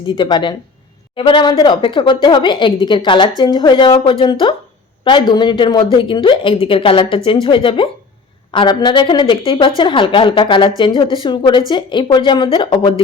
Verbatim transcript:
দিতে পারেন। এবার আমাদের অপেক্ষা করতে হবে একদিকের কালার চেঞ্জ হয়ে যাওয়া পর্যন্ত। প্রায় দু মিনিটের মধ্যেই কিন্তু একদিকের কালারটা চেঞ্জ হয়ে যাবে। আর আপনারা এখানে দেখতেই পাচ্ছেন হালকা হালকা কালার চেঞ্জ হতে শুরু করেছে। এই পর্যায়ে আমাদের অপর